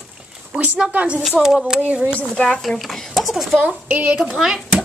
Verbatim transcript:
We snuck onto this little level later. We're using the bathroom. Let's look at the phone. A D A compliant.